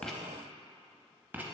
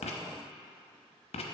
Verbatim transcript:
(no speech)